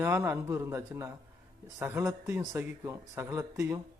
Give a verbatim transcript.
அன்பு இருந்தாச்சுன்னா சகலத்தையும் சகிக்கும், சகலத்தையும்